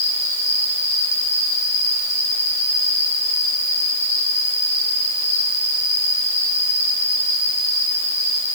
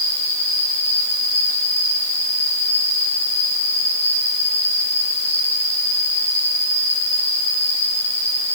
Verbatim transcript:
(no speech)